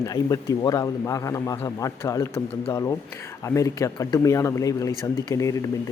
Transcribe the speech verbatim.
ஐம்பத்தி ஓராவது மாகாணமாக மாற்ற அழுத்தம் தந்தாலோ அமெரிக்கா கடுமையான விளைவுகளை சந்திக்க நேரிடும் என்று